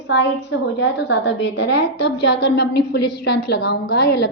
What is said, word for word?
side से हो जाए तो ज़्यादा बेहतर है, तब जाकर मैं अपनी फुल स्ट्रेंथ लगाऊंगा या